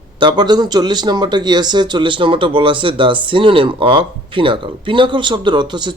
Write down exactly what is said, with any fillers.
তারপর দেখুন চল্লিশ নম্বরটা কি আছে, চল্লিশ নম্বরটা বলা আছে the synonym of pinnacle. Pinnacle শব্দের অর্থ হচ্ছে